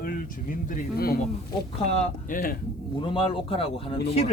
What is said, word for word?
주민들이 음. 뭐 옥화 예. 문어마을 옥화라고 하는 문어마을.